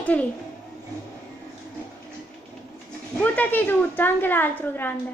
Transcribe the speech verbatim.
Italy. Buttati tutto, anche l'altro grande.